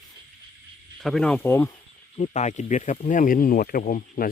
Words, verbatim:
ครับพี่น้องผมนี่ปลากิดเบ็ดครับแม่เห็นหนวดครับผม